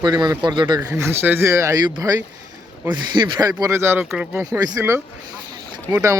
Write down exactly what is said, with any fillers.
পরিমাণে পর্যটক এখানে আসে। যে আইয়ুব ভাই উনি প্রায় পরে যাওয়ার ওরকম হয়েছিল মোটামুটি।